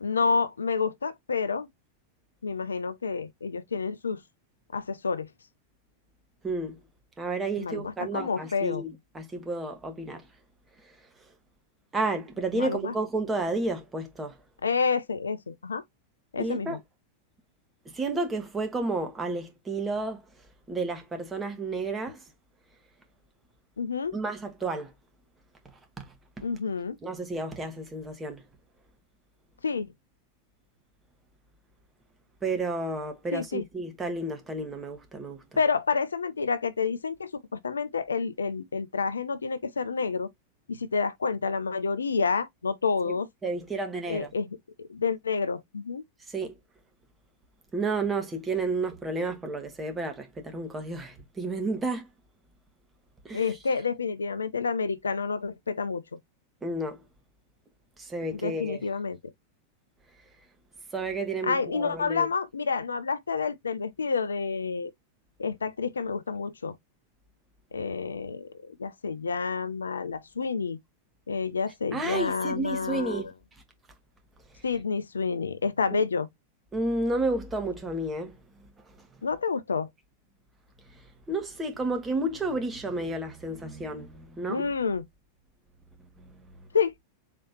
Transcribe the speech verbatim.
No me gusta, pero me imagino que ellos tienen sus asesores. Mm. A ver, ahí estoy Mariposa es buscando, como feo. así, así puedo opinar. Ah, pero tiene como un Mariposa. conjunto de Adidas puesto. Ese, ese, ajá. Y Ese esta, mismo. siento que fue como al estilo de las personas negras Ujú, más actual. ujú. No sé si a vos te hace sensación. Sí, Pero, pero sí, sí, sí. sí, está lindo, está lindo, me gusta, me gusta. Pero parece mentira que te dicen que supuestamente el, el, el traje no tiene que ser negro. Y si te das cuenta, la mayoría, no Sí, todos, se vistieron de negro. eh, es del negro. Ujú. Sí. No, no, si tienen unos problemas por lo que se ve para respetar un código de vestimenta. Es que definitivamente el americano no respeta mucho. No, se ve que, Definitivamente. se ve que tienen Ay, y no problemas. hablamos, mira, no hablaste del, del vestido de esta actriz que me gusta mucho. Eh, ya se llama la Sweeney. Ella se ¡Ay, Sydney Sweeney! llama Sydney Sweeney. Está bello. Mm, No me gustó mucho a mí, ¿eh? ¿No te gustó? No sé, como que mucho brillo me dio la sensación, ¿no? Mm, sí,